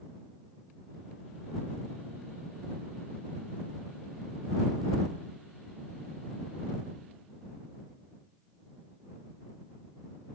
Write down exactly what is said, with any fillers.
(no speech)